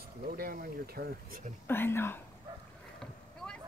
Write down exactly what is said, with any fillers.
Slow down on your turns. I know. Who wants